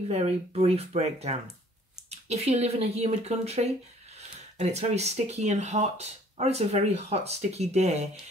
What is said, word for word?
very brief breakdown. If you live in a humid country and it's very sticky and hot, or it's a very hot, sticky day,